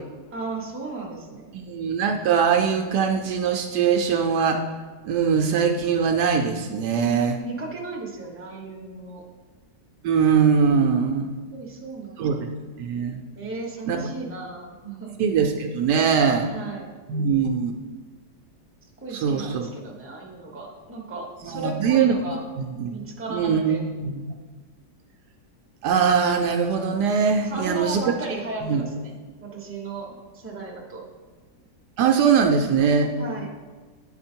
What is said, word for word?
ああ、そうなんですね。うん、なんかああいう感じのシチュエーションは、うん、最近はないですね。見かけないですよね、ああいうもの。うーん、やっぱりそうなんそうですだ。ね。ええ、寂なんかしいな。いいですけどね。はい。うん、すっごい好きなんそうそう。ですけどね、ああいうのが。なんか、それっああいうの、ぽいのが見つからうん、なくて。うん。ああ、なるほどね。いや、難しい。反応ばっかり流行ってうん。ますね。私の世代だと。ああ、そうなんですね。はい。